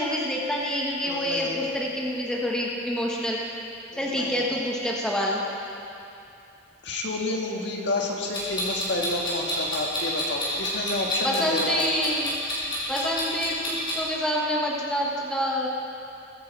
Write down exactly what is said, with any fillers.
Movies देखता नहीं है क्योंकि वो ये उस तरह की मूवीज है थोड़ी इमोशनल। चल ठीक है, तू पूछ ले अब सवाल। शोले मूवी का सबसे फेमस डायलॉग कौन सा था, आप ये बताओ। इसमें मैं ऑप्शन बसंती बसंती कुत्तों के सामने मत नाचना।